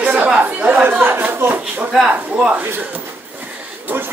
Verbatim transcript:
Голова, давай, вот так, вот, видишь.